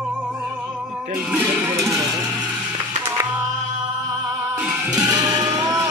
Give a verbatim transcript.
Quel